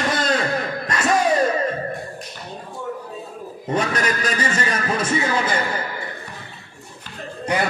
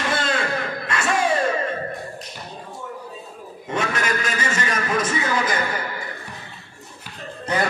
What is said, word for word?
Wonder if they did again for the second one.